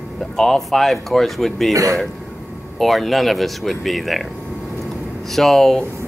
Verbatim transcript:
All five courts would be there, or none of us would be there. So